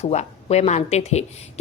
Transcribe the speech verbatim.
हुआ। वह मानते थे